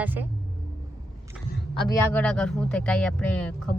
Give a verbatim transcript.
છે અભી આગળ આગળ શું થાય કાંઈ આપણે ખબર